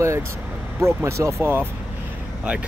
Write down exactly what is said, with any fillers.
legs, broke myself off. I